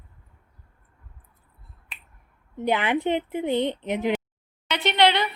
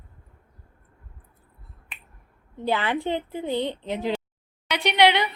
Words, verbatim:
Dance చేస్తుంది చిన్నాడు.